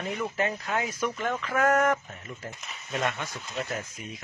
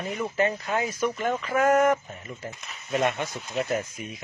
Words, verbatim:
อันนี้ลูกแตงไทยสุกแล้วครับลูกแตงเวลาเขาสุกเขาก็จะสี